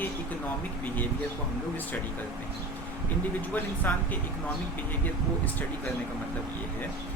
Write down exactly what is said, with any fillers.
Economic behaviour को हम लोग स्टडी करते हैं। इंडिविजुअल इंसान के इकोनॉमिक बिहेवियर को स्टडी करने का मतलब ये है